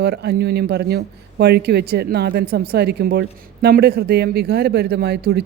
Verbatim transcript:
അവർ അന്യോന്യം പറഞ്ഞു. വഴിക്ക് വെച്ച് നാഥൻ സംസാരിക്കുമ്പോൾ നമ്മുടെ ഹൃദയം വികാരഭരിതമായി തുടി